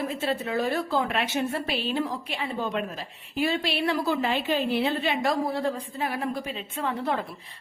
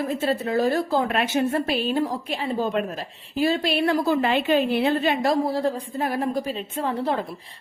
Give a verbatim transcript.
ഇത്തരത്തിലുള്ള ഒരു കോൺട്രാക്ഷൻസും പെയിനും ഒക്കെ അനുഭവപ്പെടുന്നത്. ഈ ഒരു പെയിൻ നമുക്ക് ഉണ്ടായി കഴിഞ്ഞു കഴിഞ്ഞാൽ ഒരു രണ്ടോ മൂന്നോ ദിവസത്തിനകം നമുക്ക് പീരിയഡ്സ് വന്നു തുടങ്ങും.